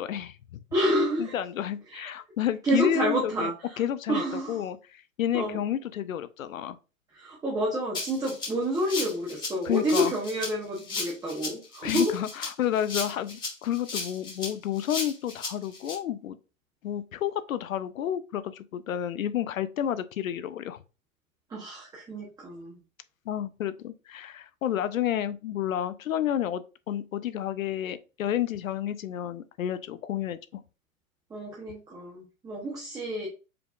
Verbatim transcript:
좋아해. 진짜 안 좋아해. 나 계속 기르는 적에 잘못함. 어 계속 잘못하고 얘네 어. 경유도 되게 어렵잖아. 어 맞아. 진짜 뭔 소린지를 모르겠어. 어디서 그니까. 경유해야 되는 건지 모르겠다고. 그니까. 그래서 나 진짜 한 그리고 또 뭐 뭐 노선이 또 다르고 뭐 뭐 표가 또 다르고 그래 가지고 나는 일본 갈 때마다 길을 잃어버려. 아 그니까. 아 그래도 어 나중에 몰라. 추석 연휴에 어 언 어디 가게 여행지 정해지면 알려줘. 공유해 줘. 어 그니까. 뭐 혹시